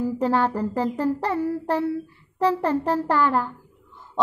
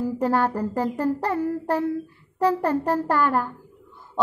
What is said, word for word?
Tan tan tan tan tan tan tan tan tan tan.